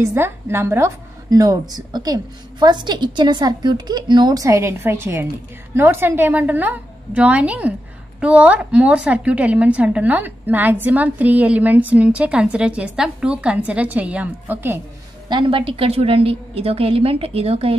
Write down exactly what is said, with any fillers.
is the number of nodes. Okay, first ఇచ్చిన circuit కి nodes identify చేయండి. Nodes అంటే ఏమంటున్నాం? Joining two are more circuit elements అంటున్నాం. మాక్సిమం త్రీ ఎలిమెంట్స్ నుంచే కన్సిడర్ చేస్తాం, టూ కన్సిడర్ చెయ్యం. ఓకే, దాన్ని బట్టి ఇక్కడ చూడండి, ఇదొక ఎలిమెంట్, ఇదొక